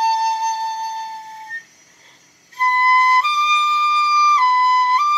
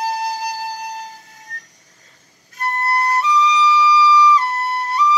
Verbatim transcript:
(no speech)